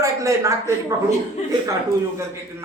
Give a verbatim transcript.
नाक तेज पकड़ू, एक काटू यूं करके